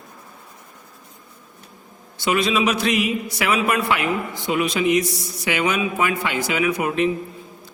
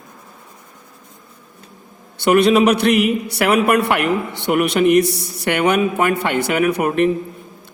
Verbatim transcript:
Solution number three, seven point five. Solution is seven point five. seven and fourteen